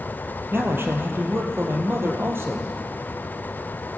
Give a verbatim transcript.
Now I shall have to work for my mother also.